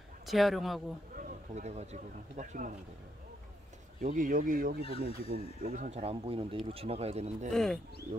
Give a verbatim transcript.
재활용하고. 거기다가 지금 호박씨만 한 거고. 여기 여기 여기 보면 지금 여기선 잘 안 보이는데 이리로 지나가야 되는데. 네.